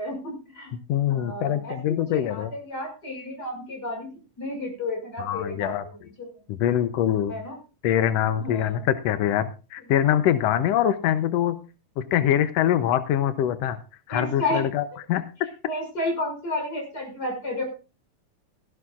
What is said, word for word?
हम्म, correct है, ऐसे बिल्कुल मुझे सही कह रहे याद है हो। कि यार तेरे नाम के गाने कितने हिट हुए थे ना, हाँ तेरे नाम यार, मूवी जो बिल्कुल। है ना। तेरे नाम के गाने, हाँ। सच कह रहे हो यार। तेरे नाम के गाने, और उस टाइम पे तो उसका हेयर स्टाइल भी बहुत फेमस हुआ था। हेयर हर दूसरा स्टाइल, लड़का हेयर स्टाइल कौन से वाले हेयर स्टाइल की बात कर रहे हो?